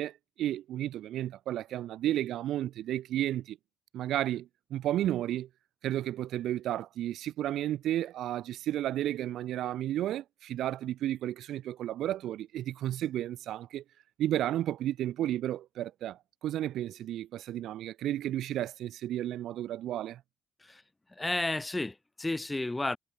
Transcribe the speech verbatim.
e unito ovviamente a quella che è una delega a monte dei clienti magari un po' minori, credo che potrebbe aiutarti sicuramente a gestire la delega in maniera migliore, fidarti di più di quelli che sono i tuoi collaboratori e di conseguenza anche liberare un po' più di tempo libero per te. Cosa ne pensi di questa dinamica? Credi che riusciresti a inserirla in modo graduale? Eh sì, sì, sì, guarda